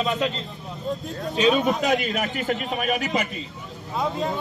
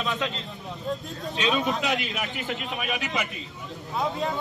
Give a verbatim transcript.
चेरू गुप्ता जी, राष्ट्रीय सचिव समाजवादी पार्टी।